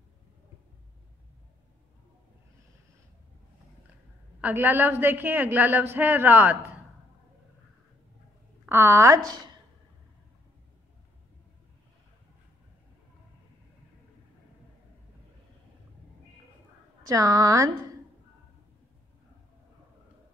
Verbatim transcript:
अगला लफ्ज देखें, अगला लफ्ज है रात। आज, चांद,